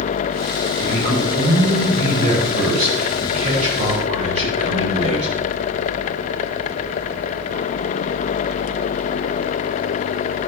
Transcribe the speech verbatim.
We could only be there first and catch our Cratchit coming late.